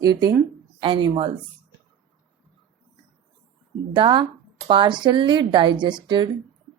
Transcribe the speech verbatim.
eating animals. The partially digested